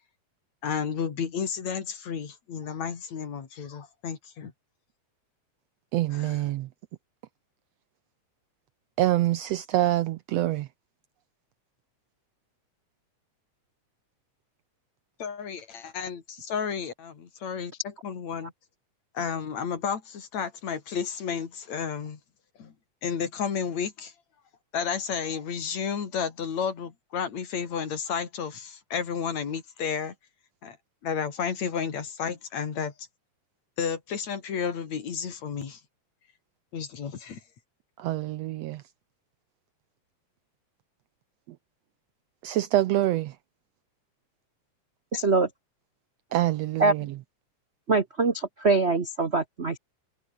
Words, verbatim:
and we'll be incident free in the mighty name of Jesus. Thank you. Amen. Um, Sister Glory. Sorry, and sorry, um, sorry, second one. Um, I'm about to start my placement um in the coming week. That as I resume, that the Lord will grant me favor in the sight of everyone I meet there, uh, that I'll find favor in their sight, and that the placement period will be easy for me. Praise the Lord. Hallelujah. Sister Glory. Praise the Lord. Um, Hallelujah. my point of prayer is about my